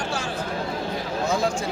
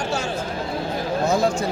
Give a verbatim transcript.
వాళ్ళ